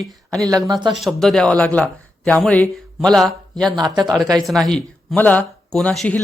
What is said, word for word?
आणि लग्नाचा शब्द द्यावा लागला. त्यामुळे मला या नात्यात अडकायचं नाही. मला कोणाशीही